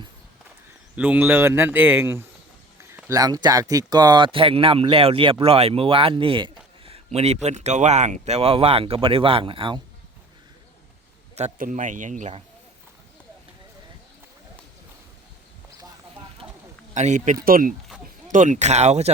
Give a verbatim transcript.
ลุงเลินนั่นเองหลังจากที่ก่อแท่งน้ำแล้วเรียบร้อยเมื่อวานนี่มื้อนี้เพิ่นก็ว่างแต่ว่าว่างก็บ่ได้ว่างนะเอาตัดต้นไม้ยังล่ะอันนี้เป็นต้นต้นขาวเขาจะ